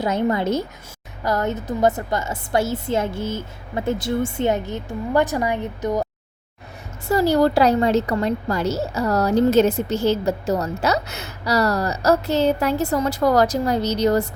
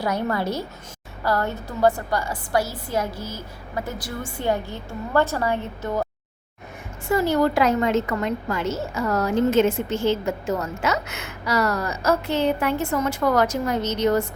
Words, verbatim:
Try ಮಾಡಿ. ಇದು ತುಂಬ ಸ್ವಲ್ಪ ಸ್ಪೈಸಿಯಾಗಿ ಮತ್ತು ಜ್ಯೂಸಿಯಾಗಿ ತುಂಬ ಚೆನ್ನಾಗಿತ್ತು. ಸೊ ನೀವು ಟ್ರೈ ಮಾಡಿ ಕಮೆಂಟ್ ಮಾಡಿ ನಿಮಗೆ ರೆಸಿಪಿ ಹೇಗೆ ಬಂತು ಅಂತ. Okay, thank you so much for watching my videos.